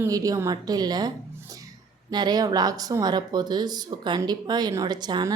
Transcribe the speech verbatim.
Video மட்டும் இல்லை, நிறையா விளாக்ஸும் வரப்போகுது. ஸோ கண்டிப்பாக என்னோடய சேனல்